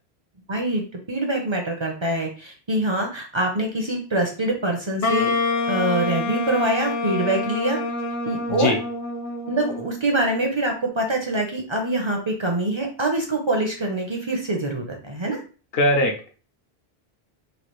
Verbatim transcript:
Right, feedback matter करता है कि हाँ, आपने किसी ट्रस्टेड पर्सन से अ, रिव्यू करवाया, फीडबैक लिया इ और जी, मतलब उसके बारे में फिर आपको पता चला कि अब यहाँ पे कमी है, अब इसको पॉलिश करने की फिर से ज़रूरत है, है ना? करेक्ट।